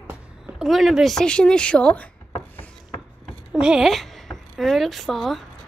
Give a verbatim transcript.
I'm going to position this shot from here. I know it looks far,